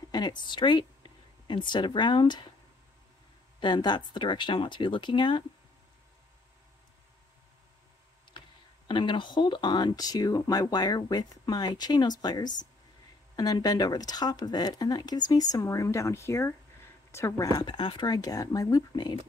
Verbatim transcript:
and it's straight instead of round, then that's the direction I want to be looking at. And I'm going to hold on to my wire with my chain nose pliers and then bend over the top of it, and that gives me some room down here to wrap after I get my loop made.